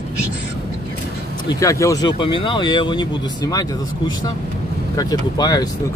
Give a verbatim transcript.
И как я уже упоминал, я его не буду снимать, это скучно, как я купаюсь.